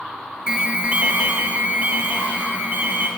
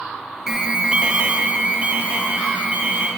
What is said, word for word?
(no speech)